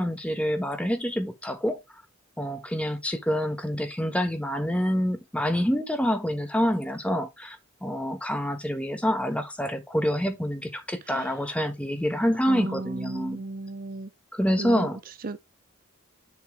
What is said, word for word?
한지를 말을 해 주지 못하고 어 그냥 지금 근데 굉장히 많은 많이 힘들어하고 있는 상황이라서 어 "강아지를 위해서 안락사를 고려해 보는 게 좋겠다."라고 저희한테 얘기를 한 상황이거든요. 아. 음 그래서 주제